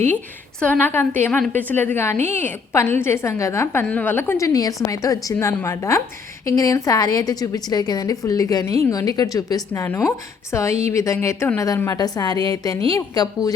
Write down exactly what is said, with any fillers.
So నాకు అంత ఏమనిపించలేదు, కానీ పనులు చేశాం కదా, పనుల వల్ల కొంచెం నీరసం అయితే వచ్చిందనమాట. ఇంక నేను శారీ అయితే చూపించలేదు కదండి ఫుల్ కానీ, ఇంకోండి ఇక్కడ చూపిస్తున్నాను. సో ఈ విధంగా అయితే ఉన్నదనమాట శారీ అయితేని. ఇంకా పూజ